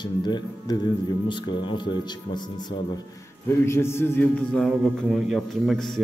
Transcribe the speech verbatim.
Şimdi dediğiniz gibi muskaların ortaya çıkmasını sağlar. Ve ücretsiz yıldızlama bakımı yaptırmak isteyen